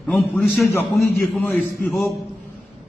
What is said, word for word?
এবং পুলিশের যখনই যে কোনো এসপি হোক